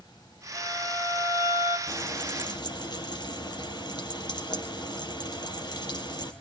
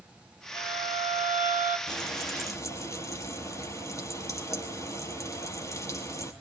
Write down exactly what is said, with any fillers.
(no speech)